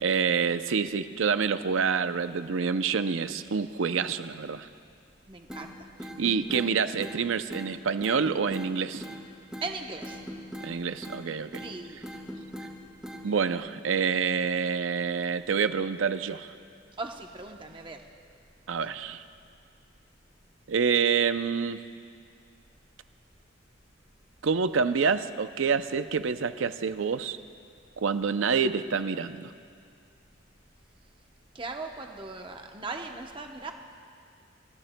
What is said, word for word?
Eh, sí, sí, yo también lo jugué a Red Dead Redemption y es un juegazo, la verdad. Me encanta. ¿Y qué mirás? ¿Streamers en español o en inglés? En inglés. En inglés, ok, ok. Sí. Bueno, eh, te voy a preguntar yo. Oh, sí, pregúntame, a ver. A ver. Eh, ¿Cómo cambiás o qué haces, qué pensás que haces vos cuando nadie te está mirando? ¿Qué hago cuando nadie me está mirando?